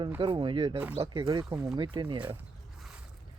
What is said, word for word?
કરવું જોઈએ, બાકી ઘડી ખમું મીટી નહીં આવે.